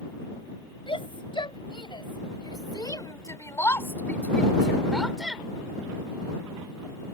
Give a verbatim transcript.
Mister Venus, you seem to be lost between two mountains.